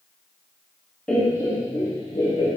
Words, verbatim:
(no speech)